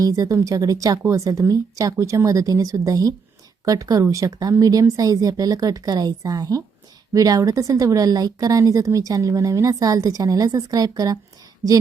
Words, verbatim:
जर तुमच्याकडे चाकू असेल तुम्ही चाकूच्या मदतीने सुद्धाही कट करू शकता। मीडियम साईज हे आपल्याला कट करायचा आहे। व्हिडिओ आवडत असेल तर व्हिडिओला लाईक करा आणि जर तुम्ही चॅनलवर नवीन असाल तर चॅनलला सबस्क्राईब करा। जे